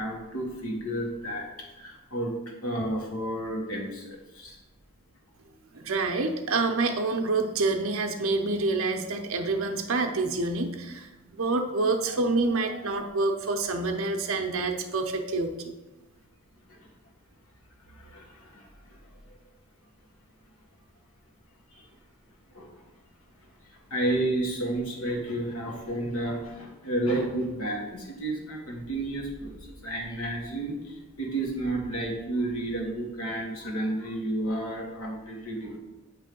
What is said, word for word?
have to figure that out uh, for themselves. Right. Uh, my own growth journey has made me realize that everyone's path is unique. What works for me might not work for someone else, and that's perfectly okay. I sounds like you have found a really good balance. It is a continuous process. I imagine it is not like you read a book and suddenly you are completely different.